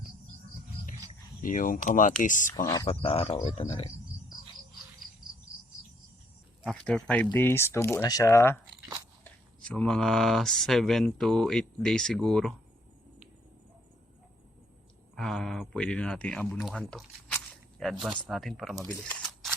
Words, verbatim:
Yung kamatis, pang-apat na araw, ito na rin. After five days, tubo na siya. So mga seven to eight days siguro. Uh, pwede na natin abunuhan to. I-advance natin para mabilis.